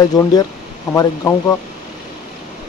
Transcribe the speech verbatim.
John Deere हमारे गांव का